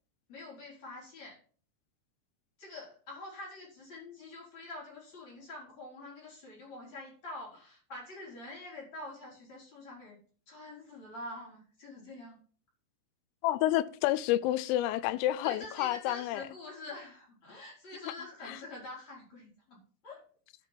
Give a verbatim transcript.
没有被发现。这个，然后他这个直升机就飞到这个树林上空，然后那个水就往下一倒，把这个人也给倒下去，在树上给穿死了，就是这样。哇，这是真实故事吗？感觉很夸张哎。这是一个真实故事，所以说这很适合当海龟汤。